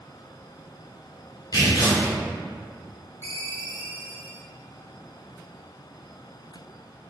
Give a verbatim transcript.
(no speech)